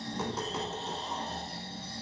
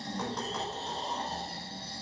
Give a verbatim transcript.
(no speech)